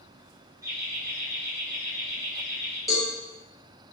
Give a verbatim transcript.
(no speech)